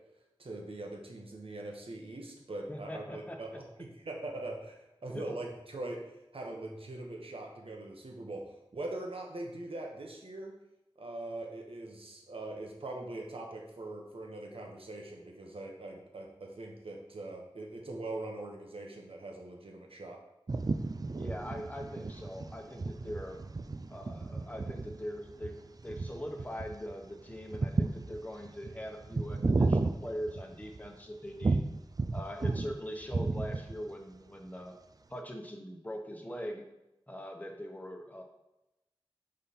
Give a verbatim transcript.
to the other teams in the N F C East, but I don't really know. I feel like Detroit had a legitimate shot to go to the Super Bowl. Whether or not they do that this year uh, is uh, is probably a topic for, for another conversation, because I, I, I think that uh, it, it's a well-run organization that has a legitimate shot. Yeah, I, I think so. I think that they're uh, I think that they're they've, they've solidified uh, the team, and I think that they're going to add a few additional players on defense that they need. Uh, it certainly showed last year when when uh, Hutchinson broke his leg uh, that they were uh,